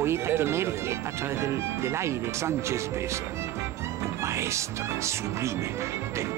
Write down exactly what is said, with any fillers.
poeta que emerge a través del, del aire. Sánchez Besa, un maestro sublime del